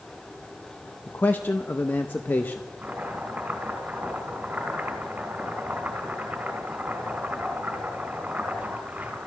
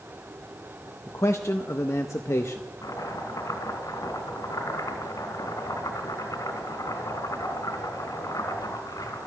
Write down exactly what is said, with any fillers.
The question of emancipation.